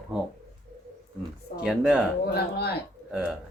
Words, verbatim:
หกเขียนเด้อเออ